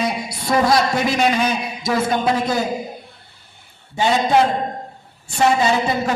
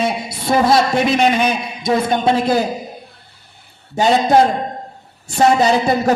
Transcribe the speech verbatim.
शोभा देवी ma'am है जो इस कंपनी के डायरेक्टर सह डायरेक्टर